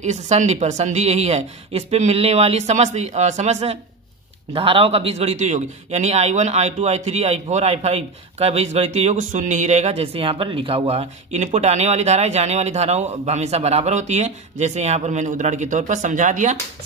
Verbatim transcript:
इस संधि पर, संधि यही है, इस पे मिलने वाली समस्त समस्त धाराओं का बीजगणितीय योग यानी I one, I to, I three, I four, I five का बीजगणितीय योग शून्य ही रहेगा, जैसे यहाँ पर लिखा हुआ है। इनपुट आने वाली धाराएं जाने वाली धाराओं हमेशा बराबर होती है, जैसे यहाँ पर मैंने उदाहरण के तौर पर समझा दिया।